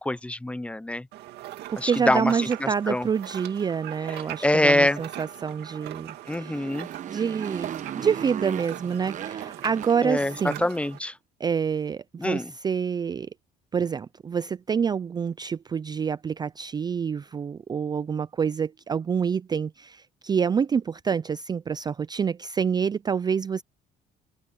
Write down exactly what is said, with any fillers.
coisas de manhã, né. Acho Porque que já dá dá uma uma agitada sensação. para o dia, né, eu acho que dá uma É. sensação de Uhum. de de vida mesmo, né. Agora É, sim, exatamente. eh, Hum. você, por exemplo, você tem algum tipo de aplicativo ou alguma coisa que algum item que é muito importante, assim, para sua rotina, que sem ele talvez você